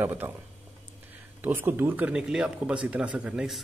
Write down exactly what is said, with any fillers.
बताऊं। तो उसको दूर करने के लिए आपको बस इतना सा करना है,